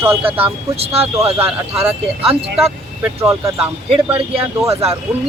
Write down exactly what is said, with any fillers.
Petrol का दाम कुछ था, दो हज़ार अठारह के अंत तक पेट्रोल का दाम फिर बढ़ गया। दो हज़ार उन्नीस